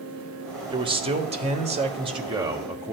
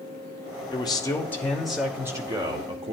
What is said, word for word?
There was still ten seconds to go, according